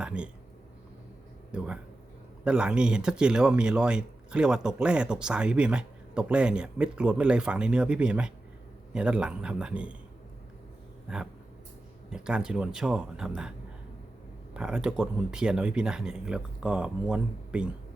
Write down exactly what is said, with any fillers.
นี่ดูฮะด้านหลังนี่เห็นชัดเจนเลยว่ามีรอยเขาเรียกว่าตกแร่ตกทรายพี่เห็นไหมตกแร่เนี่ยเม็ดกรวดเม็ดอะไรฝังในเนื้อพี่เห็นไหมเนี่ยด้านหลังทำนะนี่นะครับเนี่ยก้านชนวนช่อทำนะพระก็จะกดหุ่นเทียนเอาไว้พี่นะเนี่ยแล้วก็ม้วนปิง